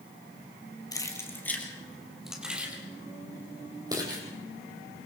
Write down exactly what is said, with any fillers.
(no speech)